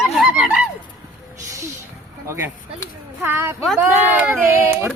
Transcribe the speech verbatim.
Okay. Happy birthday